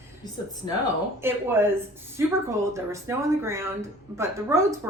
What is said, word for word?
You said snow. It was super cold. There was snow on the ground, but the roads were